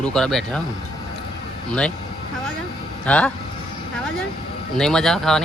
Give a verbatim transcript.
પૂરું કરવા બેઠા નહીં હા નહીં મજા આવે ખાવાની